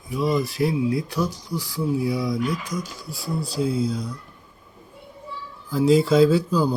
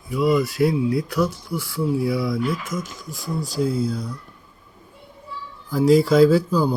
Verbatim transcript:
Ya sen ne tatlısın ya. Ne tatlısın sen ya. Anneyi kaybetme ama.